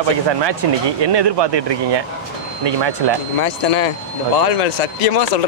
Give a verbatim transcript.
Pakistan match இன்னைக்கு என்ன எதிர்பார்த்துட்டு இருக்கீங்க? இன்னைக்கு மேட்ச்ல இன்னைக்கு மேட்ச் தானே, இந்த பால் மேல சத்தியமா சொல்றேன்